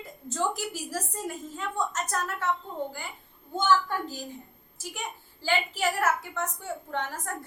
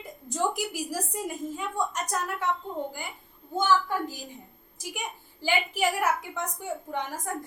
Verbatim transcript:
जो कि बिजनेस से नहीं है वो अचानक आपको हो गए, वो आपका गेन है। ठीक है, लेट कि अगर आपके पास कोई पुराना सा